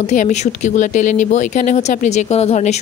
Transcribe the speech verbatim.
মধ্যে আমি শুটকিগুলো টেলে নিব। এখানে হচ্ছে আপনি যে কোনো ধরনের